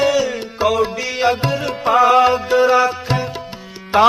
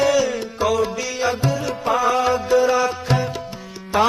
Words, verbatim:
कौडी अगर पाग राखे